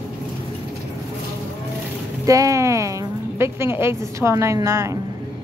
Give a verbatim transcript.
Dang. Big thing of eggs is twelve ninety-nine.